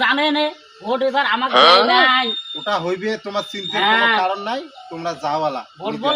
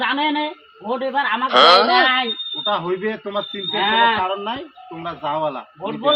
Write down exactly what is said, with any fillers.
জানে না ভোট এবার আমাকে নাই ওটা হইবে তোমার চিন্তার কোনো কারণ নাই তোমরা যাওয়ালা